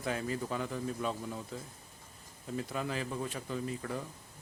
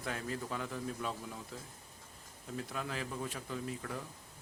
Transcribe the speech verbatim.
आहे मी दुकानातच मी ब्लॉग बनवतो आहे. तर मित्रांनो हे बघू शकता तुम्ही इकडं